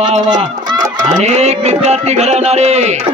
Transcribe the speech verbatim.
अनेक विद्यार्थी घडवणारे